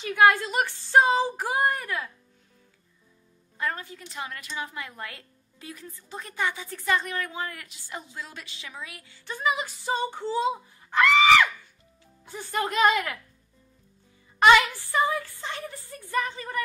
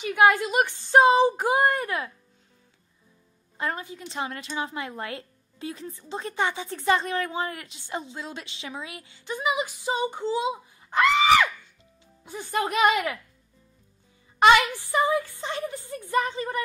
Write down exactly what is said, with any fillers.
You guys, it looks so good. I don't know if you can tell. I'm gonna turn off my light, but you can look at that. That's exactly what I wanted. It's just a little bit shimmery. Doesn't that look so cool? Ah! This is so good. I'm so excited. This is exactly what I